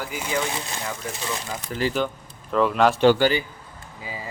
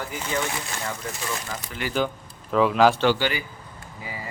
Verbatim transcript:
વાગી ગયા હોય છે અને આપણે થોડોક નાસ્તો લીધો થોડોક નાસ્તો કરી ને